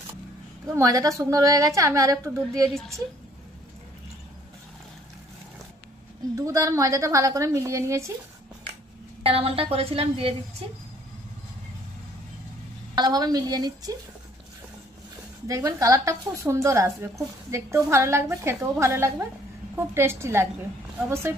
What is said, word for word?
তো ময়দাটা শুকনো রয়ে গেছে, আমি আর একটু দুধ দিয়ে দিচ্ছি। দুধ আর ময়দাটা ভালো করে মিলিয়ে নিয়েছি। ক্যারামেলটা করেছিলাম দিয়ে দিচ্ছি, ভালোভাবে মিলিয়ে নিচ্ছি। দেখবেন কালারটা খুব সুন্দর আসবে, খুব দেখতেও ভালো লাগবে, খেতেও ভালো লাগবে, খুব টেস্টি লাগবে। অবশ্যই